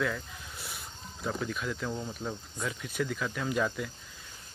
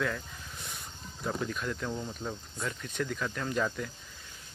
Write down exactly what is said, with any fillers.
है तो आपको दिखा देते हैं वो, मतलब घर फिर से दिखाते हैं, हम जाते हैं